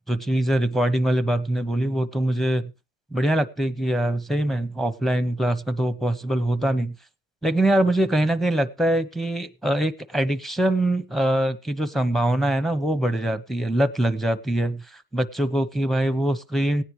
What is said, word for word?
जो चीज है रिकॉर्डिंग वाली बात तूने बोली, वो तो मुझे बढ़िया लगती है कि यार सही में ऑफलाइन क्लास में तो वो पॉसिबल होता नहीं। लेकिन यार मुझे कहीं ना कहीं लगता है कि अ, एक एडिक्शन की जो संभावना है ना वो बढ़ जाती है, लत लग जाती है बच्चों को कि भाई वो स्क्रीन